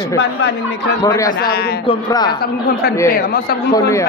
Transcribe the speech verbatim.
Ban-ban yang ni kelas ban. Mori asa bukan kontra. Asa bukan kontra. Amo asa bukan kontra.